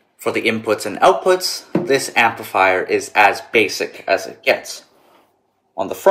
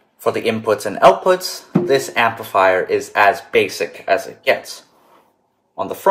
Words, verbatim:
For the inputs and outputs, this amplifier is as basic as it gets. On the front